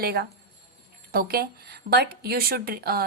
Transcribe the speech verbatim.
चलेगा. Okay, but you should